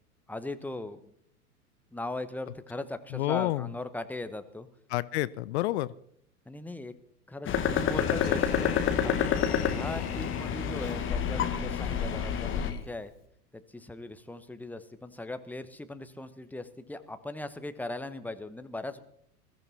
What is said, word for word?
आजही तो नाव ऐकल्यावर ते खरंच अक्षरशः हो. अंगावर काटे येतात तो. काटे येतात. बरोबर. आणि नाही एक खरंच टीमवर्कच आहे सगळं आणि ह्या टीममध्ये जो आहे की आपल्याला नुकतंच सांगितलं घरातला जो मुख्य आहे, त्याची सगळी रिस्पॉन्सिबिलिटीज असते. पण सगळ्या प्लेयर्सची पण रिस्पॉन्सिबिलिटी असते की आपणही असं काही करायला नाही पाहिजे. नाही तर बऱ्याच